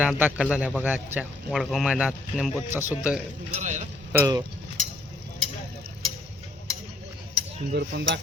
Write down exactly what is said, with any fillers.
दाखल झाल्या बघा आजच्या वडगाव मैदानात नेमबोचा सुद्धा हो सुंदर पण दाखल